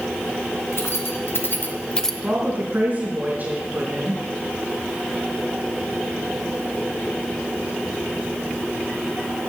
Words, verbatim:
I'll put the crazy boy chain foot in.